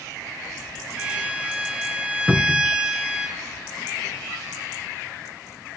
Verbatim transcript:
(no speech)